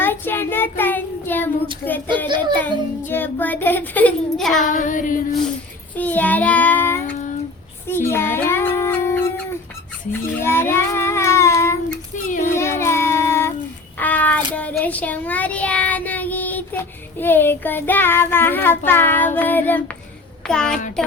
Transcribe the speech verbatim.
वचन तंज मुक्तर तंज पद Thanjavur Sierra Sierra Sierra Sierra आदर्श मर्यान गीत एकदा पावर काट